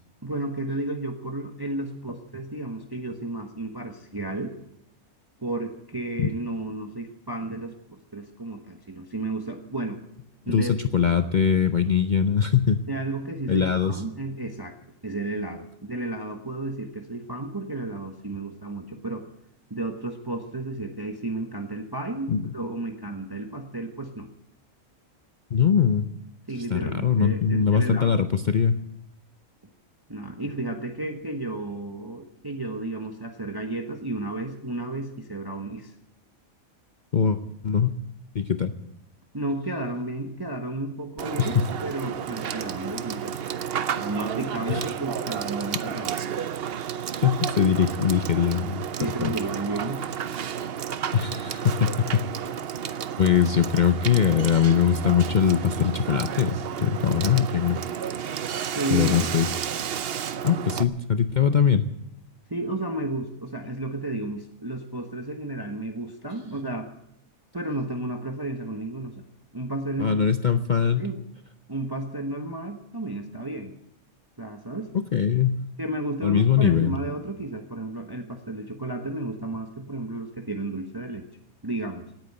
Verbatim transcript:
Bueno, ¿qué te digo yo por en los postres? Digamos que yo soy más imparcial porque no, no soy fan de los postres como tal, sino sí me gusta, bueno, Dulce, de, chocolate, vainilla, ¿no? de algo que sí soy fan, Helados. eh, exacto, es el helado. Del helado puedo decir que soy fan porque el helado sí me gusta mucho, pero de otros postres decir que ahí sí me encanta el pie, pero me encanta el pastel, pues no. No, Sí, está raro, ¿no? literalmente es No el bastante a la helado. repostería. No, y fíjate que, que yo, que yo, digamos, sé hacer galletas y una vez, una vez hice brownies. Oh, ¿no? ¿Y qué tal? No quedaron bien, quedaron un poco bien, pero pues quedaron decentes. Básicamente pues quedaron bien sacados. Se dire- digerían Sí, perfecto. al menos. Pues yo creo que a mí me gusta mucho el pastel de chocolate. Que acabo de mencionar. Pero no sé. Sí, Ah, pues sí, a ti te va también. sí, o sea, me gusta, o sea, es lo que te digo, mis, los postres en general me gustan, o sea, pero no tengo una preferencia con ninguno, o sea, un pastel Ah, no normal, eres tan fan. sí, un pastel normal también está bien, o sea, ¿sabes? Ok, Que me guste al uno mismo por nivel. encima de otro, quizás, por ejemplo, el pastel de chocolate me gusta más que, por ejemplo, los que tienen dulce de leche, digamos.